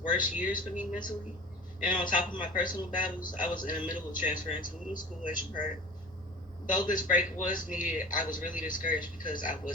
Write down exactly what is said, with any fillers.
worst years for me mentally. And on top of my personal battles, I was in the middle of transferring to middle school, as you heard. Though this break was needed, I was really discouraged because I was